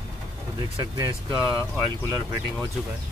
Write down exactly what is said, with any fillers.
तो देख सकते हैं इसका ऑयल कूलर फिटिंग हो चुका है।